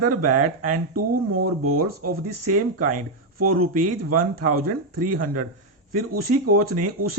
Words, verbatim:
another bat and two more balls of the same kind for rupees one thousand three hundred. फिर उसी coach ने उस